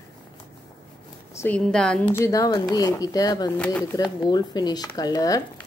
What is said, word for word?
So இந்த அஞ்சு தான் வந்து என்கிட்ட வந்து இருக்கிற கோல்ட் ஃபினிஷ் கலர்.